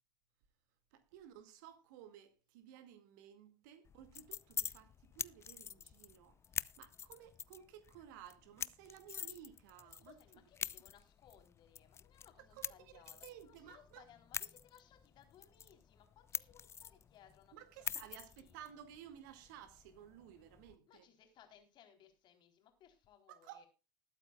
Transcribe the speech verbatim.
Ma io non so come ti viene in mente, oltretutto di farti pure vedere in giro. Ma come, con che coraggio? Ma sei la mia amica! Ma, Scusami, ma che mi devo nascondere? Ma non è una ma cosa come ti viene sbagliata. in mente? Non Ma, sto ma, sbagliando, ma vi siete lasciati da due mesi. Ma quanto ci vuoi stare dietro a una ma che persona stavi così? aspettando che io mi lasciassi con lui, Ma ci veramente? sei stata insieme per sei mesi, ma per Ma come? favore.